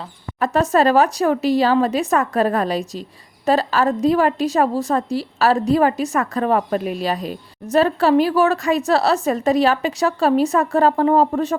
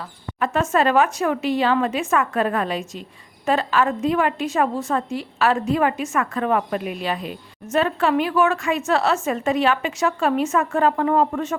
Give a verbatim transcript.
आता सर्वात शेवटी यामध्ये साखर घालायची. तर अर्धी वाटी शाबूसाठी अर्धी वाटी साखर वापरलेली आहे. जर कमी गोड खायचं असेल तर यापेक्षा कमी साखर आपण वापरू शकतो.